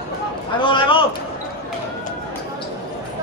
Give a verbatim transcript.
来吧，来吧。